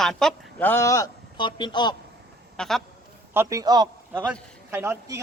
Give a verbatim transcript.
ฐานปั๊บแล้วถอดปินออกนะครับถอดปินออกแล้วก็ไขน็อตจี้